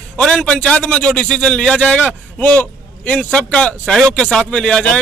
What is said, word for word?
और इन पंचायत में जो डिसीजन लिया जाएगा वो इन सब का सहयोग के साथ में लिया जाएगा।